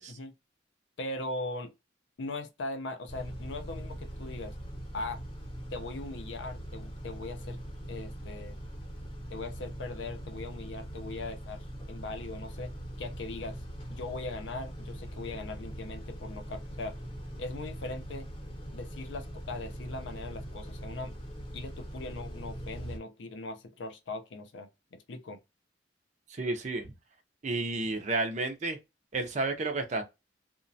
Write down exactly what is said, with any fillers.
Ujú. Pero no está de más, o sea, no es lo mismo que tú digas, ah, te voy a humillar, te, te voy a hacer, este, te voy a hacer perder, te voy a humillar, te voy a dejar inválido, no sé, que a que digas, yo voy a ganar, yo sé que voy a ganar limpiamente por nocaut. O sea, es muy diferente decir las, co- a decir la manera de las cosas. O sea, una Ilia Topuria no, no ofende, no tira, no hace trash talking, o sea, ¿me explico? Sí, sí. Y realmente él sabe que lo que está.